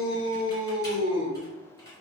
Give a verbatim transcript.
(no speech)